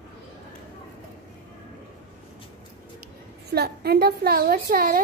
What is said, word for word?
and the flowers are